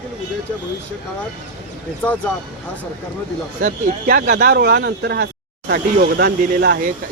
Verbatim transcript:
उद्याच्या भविष्य काळात याचा जाब हा सरकारनं दिला. सर, इतक्या गदारोळानंतर हा साठी योगदान दिलेलं आहे.